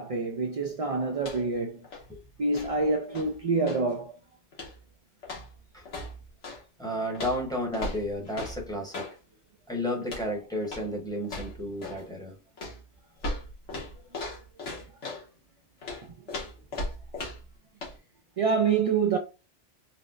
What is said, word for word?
Pay, which is the another period piece I absolutely adore. Uh, Downtown Abbey, uh, that's a classic. I love the characters and the glimpse into that era. Yeah, me too. The